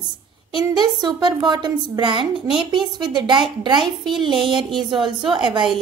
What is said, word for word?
In this Super Bottoms brand, nappies with dry feel layer is also available.